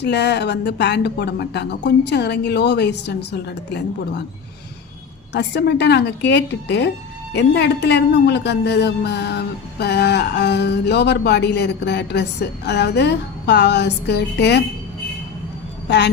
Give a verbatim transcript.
வந்து பேண்ட் போட மாட்டாங்க, கொஞ்சம் இறங்கி லோ வேஸ்ட்டுன்னு சொல்கிற இடத்துலேருந்து போடுவாங்க. கஸ்டமர்கிட்ட நாங்கள் கேட்டுட்டு எந்த இடத்துலேருந்து உங்களுக்கு அந்த லோவர் பாடியில் இருக்கிற ட்ரெஸ்ஸு, அதாவது ஸ்கர்ட்டு பேண்ட்